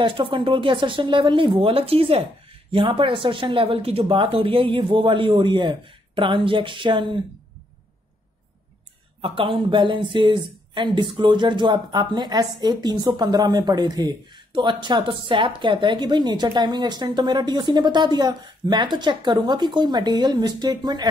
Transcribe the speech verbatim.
Test of control की assertion level नहीं, वो अलग चीज है। यहां पर असर्शन लेवल की जो बात हो रही है ये वो वाली हो रही है, transaction, account balances and disclosure, जो आप, आपने एस ए तीन सौ पंद्रह में पढ़े थे। तो अच्छा, तो सैप कहता है कि भाई नेचर टाइमिंग एक्सटेंट तो मेरा टीओसी ने बता दिया, मैं तो चेक करूंगा कि कोई मटेरियल मिसस्टेटमेंट